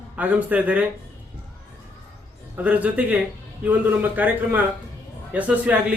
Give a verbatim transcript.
ಆಗಮಿಸ್ತಾ ಇದ್ದಾರೆ. ಅದರ ಜೊತೆಗೆ ಈ ಒಂದು ನಮ್ಮ ಕಾರ್ಯಕ್ರಮ ಯಶಸ್ವಿ ಆಗಲಿ